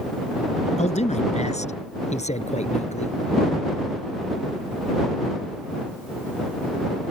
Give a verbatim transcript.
"I'll do my best," he said quite meekly.